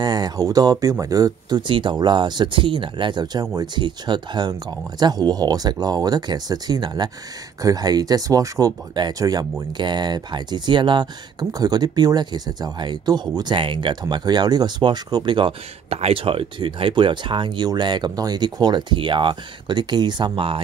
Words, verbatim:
誒好多標迷都都知道啦 Satina 咧就將會撤出香港啊，真係好可惜咯。我覺得其實 Satina 咧佢係即係 Swatch Group 誒最入門嘅牌子之一啦。咁佢嗰啲標咧其實就係都好正嘅，同埋佢有呢個 Swatch Group 呢個大財團喺背後撐腰咧，咁當然啲 quality 啊、嗰啲機芯啊、